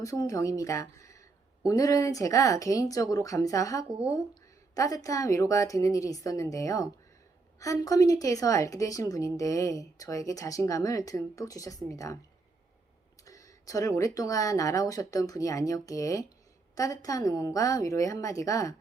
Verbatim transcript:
송경입니다. 오늘은 제가 개인적으로 감사하고 따뜻한 위로가 되는 일이 있었는데요. 한 커뮤니티에서 알게 되신 분인데 저에게 자신감을 듬뿍 주셨습니다. 저를 오랫동안 알아오셨던 분이 아니었기에 따뜻한 응원과 위로의 한마디가